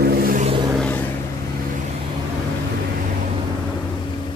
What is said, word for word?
(no speech)